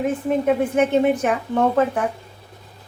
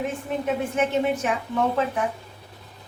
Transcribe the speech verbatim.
वीस मिनटं भिजल्या की मिरच्या मऊ पडतात.